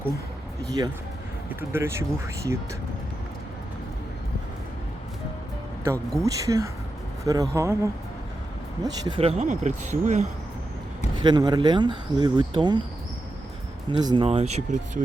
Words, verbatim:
є. І тут, до речі, був вхід. Так, Gucci, Ferragamo. Бачите, Ferragamo працює. Френ Мерлен, Louis Vuitton. Не знаю, чи працює.